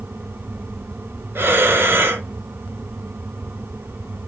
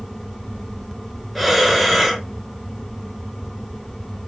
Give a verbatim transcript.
(no speech)